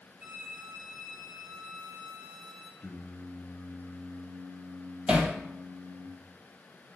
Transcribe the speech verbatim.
(no speech)